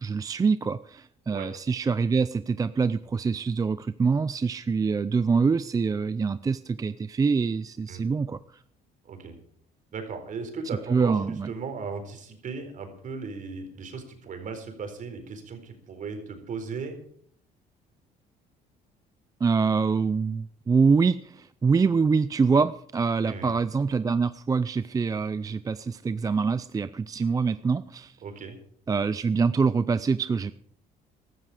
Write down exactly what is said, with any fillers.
je le suis, quoi. Heu, si je suis arrivé à cette étape-là du processus de recrutement, si je suis, heu, devant eux, c'est, heu, il y a un test qui a été fait et c'est c'est Mmh. bon, quoi. OK. D'accord et est-ce que tu as Petit peu tendance un ouais. justement à anticiper un peu les les choses qui pourraient mal se passer, les questions qu'ils pourraient te poser? Heu, oui, oui, oui, oui, tu vois? Heu, là, par Mmh. exemple, la dernière fois que j'ai fait, heu, que j'ai passé cet examen-là, c'était il y a plus de six mois maintenant. OK. Heu, je vais bientôt le repasser parce que j'ai